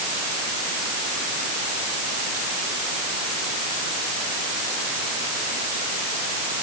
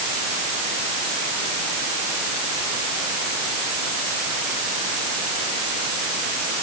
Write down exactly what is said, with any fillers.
(no speech)